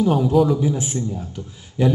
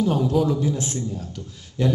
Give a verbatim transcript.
ha un ruolo ben assegnato e